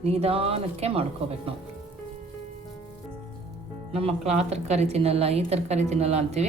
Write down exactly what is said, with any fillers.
ನಿಧಾನಕ್ಕೆ ಮಾಡ್ಕೋಬೇಕು ನಾವು. ನಮ್ಮ ಮಕ್ಕಳು ಆ ತರಕಾರಿ ತಿನ್ನಲ್ಲ, ಈ ತರಕಾರಿ ತಿನ್ನಲ್ಲ ಅಂತೀವಿ.